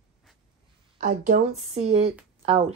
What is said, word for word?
I don't see it out